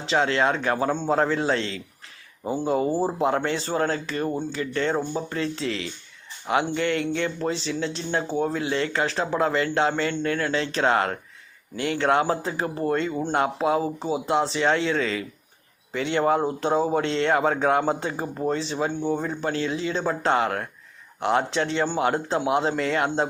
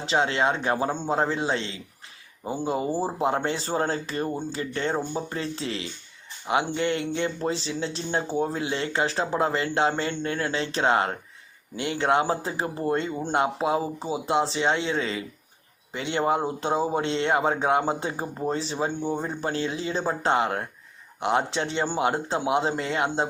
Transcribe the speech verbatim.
ஆச்சாரியார் கவனம் வரவில்லை. உங்கள் ஊர் பரமேஸ்வரனுக்கு உன்கிட்டே ரொம்ப பிரீத்தி. அங்கே இங்கே போய் சின்ன சின்ன கோவிலே கஷ்டப்பட வேண்டாமேன்னு நினைக்கிறார். நீ கிராமத்துக்கு போய் உன் அப்பாவுக்கு ஒத்தாசையாயிரு. பெரியவாள் உத்தரவுபடியே அவர் கிராமத்துக்கு போய் சிவன் கோவில் பணியில் ஈடுபட்டார். ஆச்சரியம், அடுத்த மாதமே அந்த